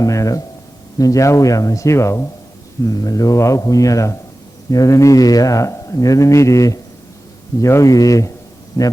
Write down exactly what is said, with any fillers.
မယ်လို့ညွှန်ကြားဖို့ရမရှိပါဘူးမလိုပါဘူးခွန်ကြီးကမျိုးသမီးတွေကအမျိုးသမီးတွေယောဂီတွေနဲ့